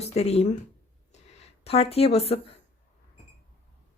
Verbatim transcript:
göstereyim. Tartıya basıp